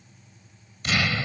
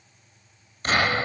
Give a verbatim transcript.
(no speech)